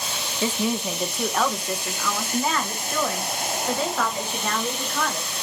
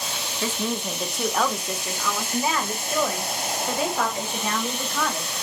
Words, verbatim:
This news made the two elder sisters almost mad with joy, but they thought they should now leave the cottage.